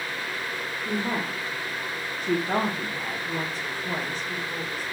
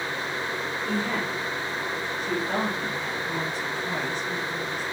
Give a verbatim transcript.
We have. Keep going. Once or twice, because